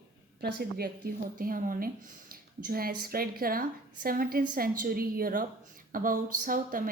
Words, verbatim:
प्रसिद्ध व्यक्ति होते हैं, उन्होंने जो है स्प्रेड करा seventeen century Europe about south America